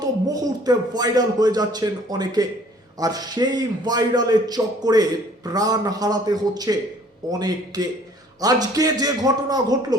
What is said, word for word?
তো মুহূর্তে ভাইরাল হয়ে যাচ্ছেন অনেকে, আর সেই ভাইরালের চক্করে প্রাণ হারাতে হচ্ছে অনেককে। আজকে যে ঘটনা ঘটলো